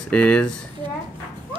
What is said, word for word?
is